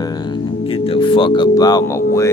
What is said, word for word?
Get the fuck up out my way.